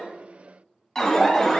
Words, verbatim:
(no speech)